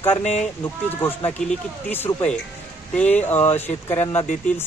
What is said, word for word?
सरकारने नुकतीच घोषणा केली की तीस रुपये ते शेतकऱ्यांना देतील.